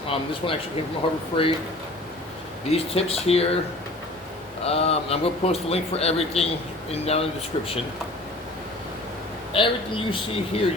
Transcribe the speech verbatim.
Um, this one actually came from Harbor Freight. These tips here, um, I'm going to post a link for everything in down in the description. Everything you see here